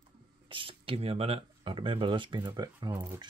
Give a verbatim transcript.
Just give me a minute. I remember this being a bit, oh, we'll just